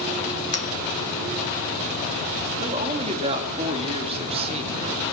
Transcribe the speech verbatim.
We're only about four years of seeing